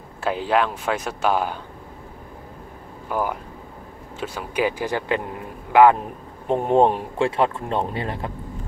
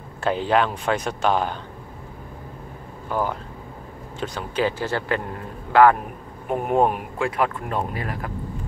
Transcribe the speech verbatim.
ไก่ย่างไฟสตาร์ก็จุดสังเกตก็จะเป็นบ้านม่วงม่วงกล้วยทอดคุณหน่องนี่แหละครับ